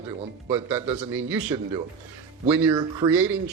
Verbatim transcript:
do them, but that doesn't mean you shouldn't do them. When you're creating